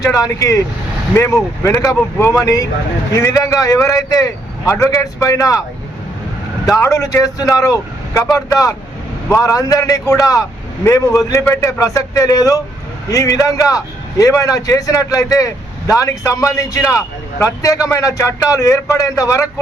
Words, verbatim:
డానికి మేము వెనుకపోమని, ఈ విధంగా ఎవరైతే అడ్వకేట్స్ పైన దాడులు చేస్తున్నారో ఖబర్దార్ వారందరినీ కూడా మేము వదిలిపెట్టే ప్రసక్తే లేదు. ఈ విధంగా ఏమైనా చేసినట్లయితే దానికి సంబంధించిన ప్రత్యేకమైన చట్టాలు ఏర్పడేంత వరకు